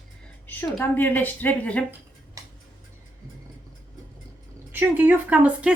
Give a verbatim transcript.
şuradan birleştirebilirim. Çünkü yufkamız